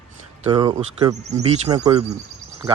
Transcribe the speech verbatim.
तो उसके बीच में कोई